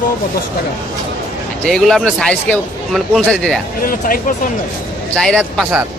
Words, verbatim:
দশ টাকা। আচ্ছা এগুলো আপনার সাইজ কে মানে কোন সাইজ এটা? চার পাঁচ হাত পাঁচ হাত।